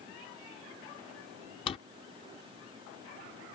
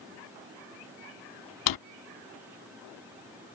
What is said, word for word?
(no speech)